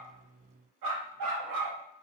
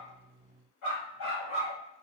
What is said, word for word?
(no speech)